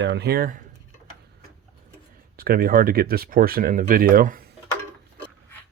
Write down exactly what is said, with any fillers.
down here. It's going to be hard to get this portion in the video.